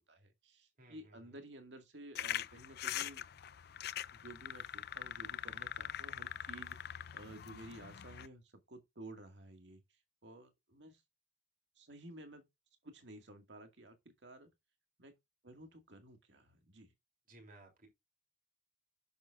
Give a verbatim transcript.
होता है हुँ, कि हुँ, अंदर हुँ। ही अंदर से अ, कहीं न कहीं जो भी मैं सोचता हूँ, जो भी करना चाहता हूँ, हर चीज़ अ, जो मेरी आशा है, सबको तोड़ रहा है ये। और मैं स सही में मैं कुछ नहीं समझ पा रहा कि आखिरकार मैं करूँ तो करूँ क्या? जी। जी, मैं आपकी